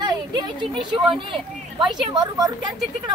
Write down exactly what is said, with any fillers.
पैसे भरू भरू त्यांचे तिकडे